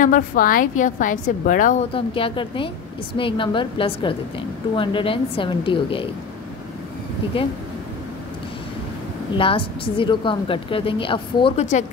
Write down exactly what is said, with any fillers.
Number five या five से बड़ा हो तो हम क्या करते हैं, इसमें एक नंबर प्लस कर देते हैं, टू हंड्रेड एंड सेवेंटी हो गया ये, ठीक है। लास्ट ज़ीरो को हम कट कर देंगे। अब फोर को चेक